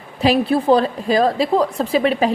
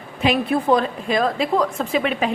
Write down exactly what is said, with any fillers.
Thank you for hair. देखो सबसे बड़ी पहली